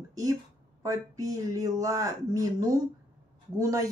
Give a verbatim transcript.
И попилила мину гуна